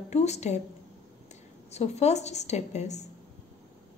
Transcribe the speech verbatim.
two step. So first step is